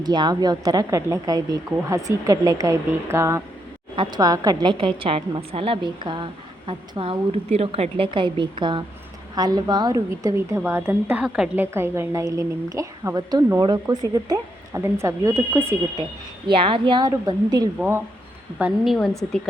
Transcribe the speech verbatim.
ಯಾವ್ಯಾವ ಥರ ಕಡಲೆಕಾಯಿ ಬೇಕು, ಹಸಿ ಕಡಲೆಕಾಯಿ ಬೇಕಾ ಅಥವಾ ಕಡಲೆಕಾಯಿ ಚಾಟ್ ಮಸಾಲ ಬೇಕಾ ಅಥವಾ ಹುರಿದಿರೋ ಕಡಲೆಕಾಯಿ ಬೇಕಾ, ಹಲವಾರು ವಿಧ ವಿಧವಾದಂತಹ ಕಡಲೆಕಾಯಿಗಳನ್ನ ಇಲ್ಲಿ ನಿಮಗೆ ಅವತ್ತು ನೋಡೋಕ್ಕೂ ಸಿಗುತ್ತೆ, ಅದನ್ನು ಸವಿಯೋದಕ್ಕೂ ಸಿಗುತ್ತೆ. ಯಾರ್ಯಾರು ಬಂದಿಲ್ವೋ ಬನ್ನಿ ಒಂದು ಸತಿ